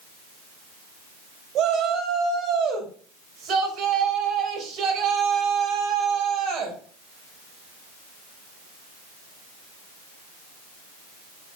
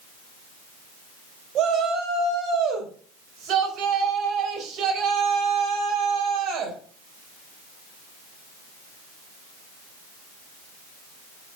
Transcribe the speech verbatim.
Woo! Sophie Sugar!